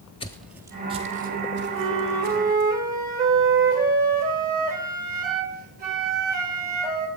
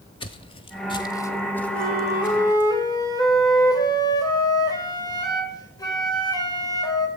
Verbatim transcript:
(no speech)